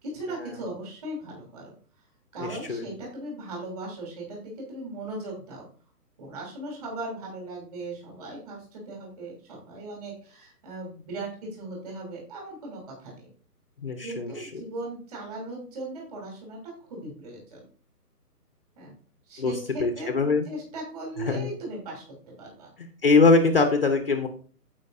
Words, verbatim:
কিছু না কিছু হ্যাঁ, অবশ্যই ভালো করো। কারণ নিশ্চয়ই। সেইটা তুমি ভালোবাসো, সেটার দিকে তুমি মনোযোগ দাও। পড়াশোনা সবার ভালো লাগবে, সবাই ফার্স্ট হতে হবে, সবাই অনেক আ বিরাট কিছু হতে হবে, এমন কোনো কথা নেই। নিশ্চয়ই, কিন্তু নিশ্চয়ই। জীবন চালানোর জন্যে পড়াশোনাটা খুবই প্রয়োজন। হ্যাঁ? সেই বুঝতে পেরেছি। ক্ষেত্রে খুব এভাবে চেষ্টা হ্যাঁ, করলেই তুমি পাস করতে পারবা। এইভাবে কিন্তু আপনি তাদেরকে মো